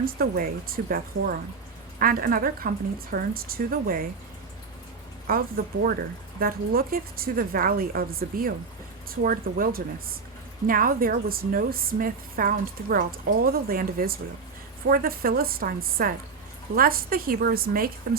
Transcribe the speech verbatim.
turns the way to Beth Horon, and another company turns to the way of the border that looketh to the valley of Zebulun, toward the wilderness. Now there was no smith found throughout all the land of Israel, for the Philistines said, Lest the Hebrews make them